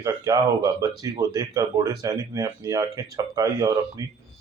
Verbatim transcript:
का क्या होगा? बच्ची को देखकर बूढ़े सैनिक ने अपनी आंखें झपकाई और अपनी